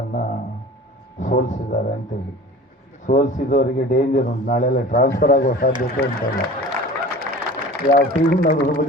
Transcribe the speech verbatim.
ಸೋಲಿಸಿದ್ದಾರೆ ಅಂತೇಳಿ. ಸೋಲಿಸಿದವರಿಗೆ ಡೇಂಜರ್ ಉಂಟು, ನಾಳೆಲ್ಲ ಟ್ರಾನ್ಸ್ಫರ್ ಆಗೋ ಸಾಧ್ಯತೆ ಉಂಟಲ್ಲ. ಯಾವ ಟೀಮ್ನವರು